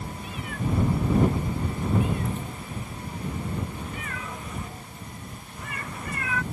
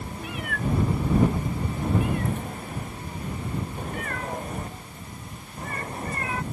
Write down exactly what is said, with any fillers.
(no speech)